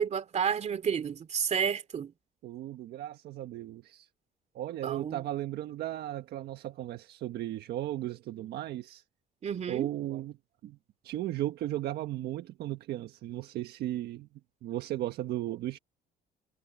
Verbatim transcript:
Oi, boa tarde, meu querido. Tudo certo? Tudo, graças a Deus. Olha, eu Bom. estava lembrando daquela nossa conversa sobre jogos e tudo mais. Uhum. Ou tinha um jogo que eu jogava muito quando criança. Não sei se você gosta do, do